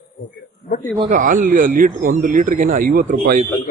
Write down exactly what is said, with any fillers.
but ಇವಾಗ ಹಾಲ್ litre ಒಂದು ಲೀಟರ್ಗೆ ಐವತ್ತು ರೂಪಾಯಿ